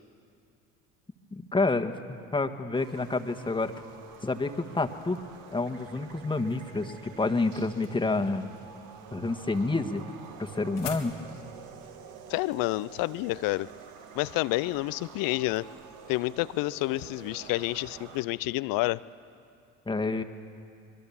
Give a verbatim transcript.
Cara, pra ver aqui na cabeça agora. Sabia que o tatu é um dos únicos mamíferos que podem transmitir a hanseníase pro ser humano? Sério, mano, não sabia, cara. Mas também não me surpreende, né? Tem muita coisa sobre esses bichos que a gente simplesmente ignora. É,